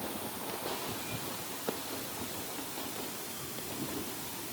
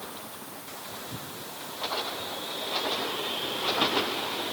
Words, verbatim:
(no speech)